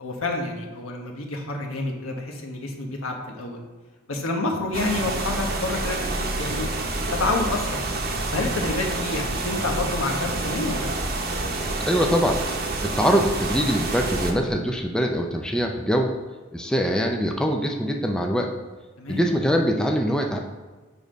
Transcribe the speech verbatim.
هو فعلًا يعني هو لمّا بييجي حَر جامد كده باحس إن جسمي بيتعب في الأول، بس لمّا أخرج يعني وأتحرك برّه كده يعني باتعود أسرع، فهل التدريبات دي يعني تنفع برضه مع الجو السخون والّا لأ؟ أيوه طبعًا، التعرُّض التدريجي للبرد زي مثلًا الدُّش البارد أو التمشية في الجو الساقع يعني بيقوي الجسم جدًا مع الوقت، تمام. الجسم كمان بيتعلّم إن هو يتع